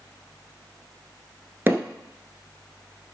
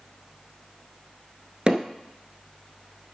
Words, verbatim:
(no speech)